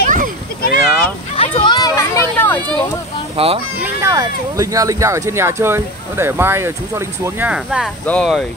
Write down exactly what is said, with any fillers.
Đấy á. À, chú ơi, bạn Linh đâu hả chú? Hả? Linh đâu hả chú? Linh, Linh đang ở trên nhà chơi. Để mai chú cho Linh xuống nhá. Vâng. Rồi.